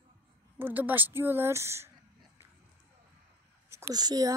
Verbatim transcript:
Burada başlıyorlar koşuya.